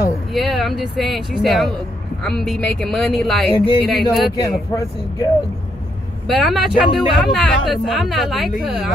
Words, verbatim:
Yeah, I'm just saying. She said no. I'm, I'm gonna be making money like and then it ain't you know nothing. What kind of person, girl. But I'm not trying Don't to do. I'm not. I'm not like her.